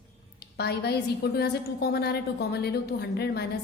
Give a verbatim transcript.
pi Y is equal to, यहाँ से two common आ रहा है, टू कॉमन ले लो तो हंड्रेड माइनस